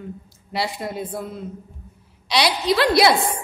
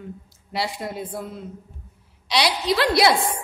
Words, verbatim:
nationalism, and even yes,